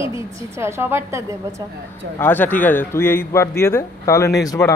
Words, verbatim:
দিচ্ছি, সবারটা দেবো। আচ্ছা ঠিক আছে, তুই এইবার দিয়ে দে, তাহলে নেক্সট বার